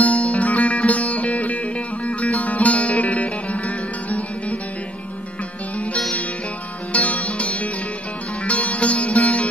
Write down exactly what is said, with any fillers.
(no speech)